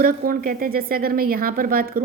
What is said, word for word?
पूरक कोण कहते हैं। जैसे अगर मैं यहाँ पर बात करूँ